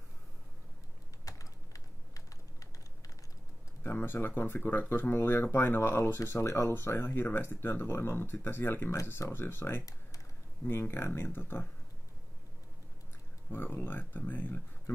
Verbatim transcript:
tämmöisellä konfiguraatiolla, koska mulla oli aika painava alus, jossa oli alussa ihan hirveästi työntövoimaa, mutta sitten tässä jälkimmäisessä osiossa ei niinkään, niin tota, voi olla, että meillä...